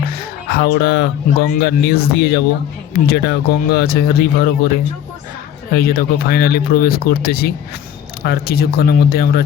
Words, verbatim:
হাওড়া গঙ্গার নিচ দিয়ে যাব, যেটা গঙ্গা আছে রিভার ওপরে। এই যে দেখো ফাইনালি প্রবেশ করতেছি, আর কিছুক্ষণের মধ্যে আমরা